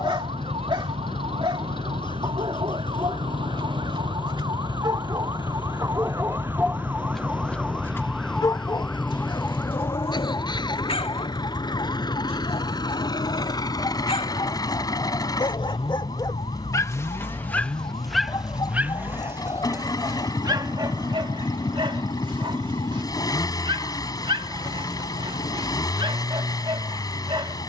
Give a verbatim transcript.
(no speech)